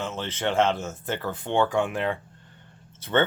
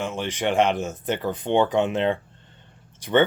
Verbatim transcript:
Should have had a thicker fork on there. It's very